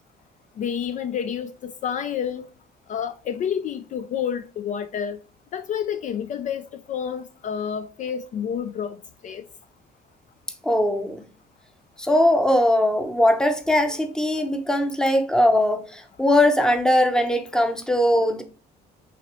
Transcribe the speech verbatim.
They even reduce the soil uh, ability to hold water. That's why the chemical based farms uh, face more drought stress. Oh, so uh, water scarcity becomes like uh, worse under when it comes to the